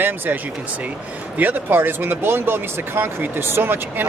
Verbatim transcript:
As you can see. The other part is when the bowling ball meets the concrete, there's so much energy